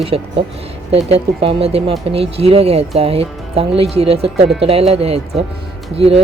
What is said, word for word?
शकतं. तर त्या तुपामध्ये मग आपण हे जिरं घ्यायचं आहे, चांगलं जिरं असं तडतडायला द्यायचं. जिरं